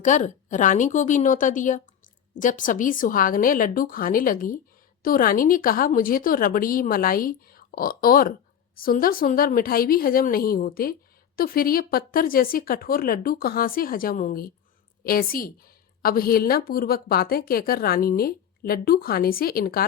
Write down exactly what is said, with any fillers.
कर रानी को भी न्योता दिया। जब सभी सुहागनें लड्डू खाने लगी तो रानी ने कहा, मुझे तो रबड़ी, मलाई और सुंदर सुंदर मिठाई भी हजम नहीं होते, तो फिर ये पत्थर जैसे कठोर लड्डू कहाँ से हजम होंगे। ऐसी अवहेलना पूर्वक बातें कहकर रानी ने लड्डू खाने से इनकार